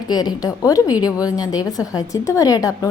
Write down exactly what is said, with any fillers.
കയറിയിട്ട് ഒരു വീഡിയോ പോലും ഞാൻ ദൈവം സഹായിച്ച് ഇതുവരെയായിട്ട് അപ്ലോഡ്